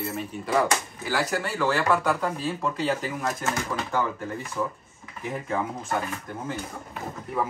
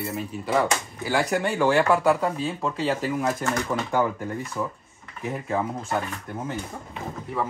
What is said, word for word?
previamente instalado. El H D M I lo voy a apartar también porque ya tengo un H D M I conectado al televisor, que es el que vamos a usar en este momento. Y vamos